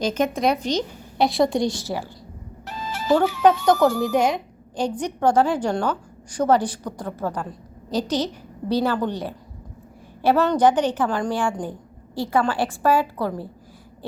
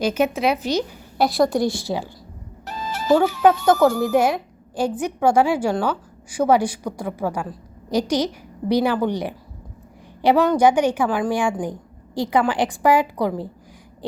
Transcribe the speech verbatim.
এক্ষেত্রে ফি একশো তিরিশ রিয়াল। হরুপ্রাপ্ত কর্মীদের এক্সিট প্রদানের জন্য সুপারিশপত্র প্রদান, এটি বিনামূল্যে। এবং যাদের ইকামার মেয়াদ নেই, ইকামা এক্সপায়ার্ড কর্মী